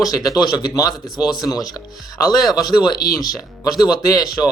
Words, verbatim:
грошей для того, щоб відмазати свого синочка. Але важливо інше. Важливо те, що